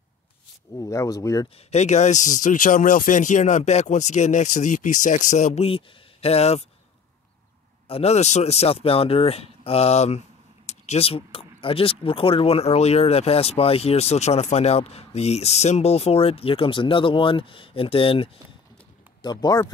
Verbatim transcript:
Ooh, that was weird. Hey guys, this is three Chum Railfan here, and I'm back once again next to the U P Sax. Uh, we have another sort of southbounder. Um, just I just recorded one earlier that passed by here, still trying to find out the symbol for it. Here comes another one, and then the bar